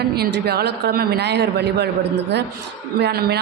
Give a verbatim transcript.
இன்று வியாழக்கிழமை விநாயகர் வழிபாடு படுத்துங்க.